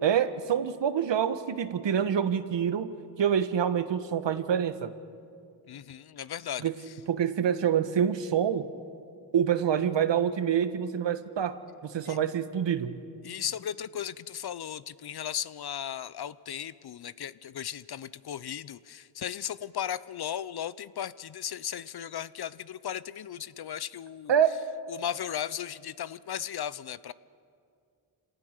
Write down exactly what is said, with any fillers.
É, são dos poucos jogos que, tipo, tirando o jogo de tiro, que eu vejo que realmente o som faz diferença. Uhum, é verdade. Porque, porque se estivesse jogando sem um som, o personagem vai dar ultimate e você não vai escutar. Você só vai ser explodido. E sobre outra coisa que tu falou, tipo, em relação a, ao tempo, né, que, que a gente tá muito corrido, se a gente for comparar com o LoL, o LoL tem partidas, se, se a gente for jogar ranqueado, que dura quarenta minutos, então eu acho que o, É, o Marvel Rivals hoje em dia tá muito mais viável, né, pra...